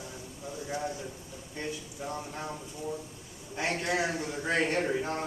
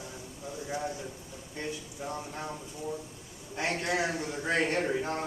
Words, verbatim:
and other guys that have pitched, been on the mound before. Hank Aaron was a great hitter. You know,